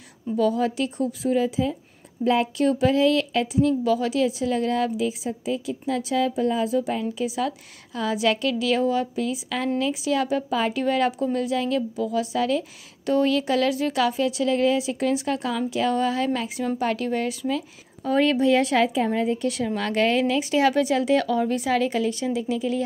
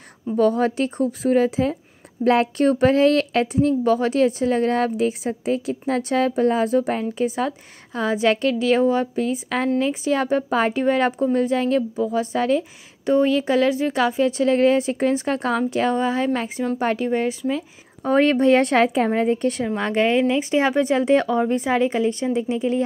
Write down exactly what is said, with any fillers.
बहुत ही खूबसूरत है, ब्लैक के ऊपर है। ये एथनिक बहुत ही अच्छा लग रहा है, आप देख सकते हैं कितना अच्छा है। प्लाजो पैंट के साथ जैकेट दिया हुआ पीस। एंड नेक्स्ट यहाँ पे पार्टी वेयर आपको मिल जाएंगे बहुत सारे। तो ये कलर्स भी काफ़ी अच्छे लग रहे हैं, सीक्वेंस का काम किया हुआ है मैक्सिमम पार्टी वेयर्स में। और ये भैया शायद कैमरा देख के शर्मा गए। नेक्स्ट यहाँ पे चलते हैं और भी सारे कलेक्शन देखने के लिए।